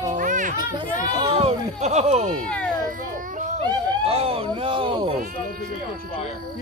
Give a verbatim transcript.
Oh no! Oh no!